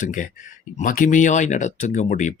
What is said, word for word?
நடத்துங்க, மகிமையாய் நடத்துங்க. உம்முடைய